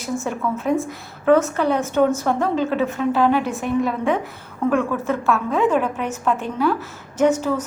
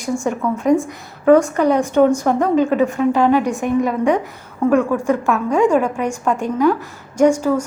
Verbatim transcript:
இருக்கும் friends. Rose colour stones வந்து உங்களுக்கு டிஃப்ரெண்ட்டான டிசைனில் வந்து உங்களுக்கு கொடுத்துருப்பாங்க. இதோட ப்ரைஸ் பார்த்தீங்கன்னா ஜஸ்ட் டூ